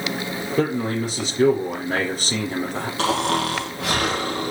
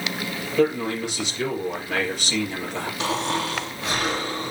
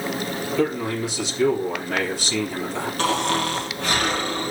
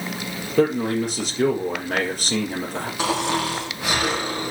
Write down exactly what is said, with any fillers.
Certainly Missus Gilroy may have seen him at the house.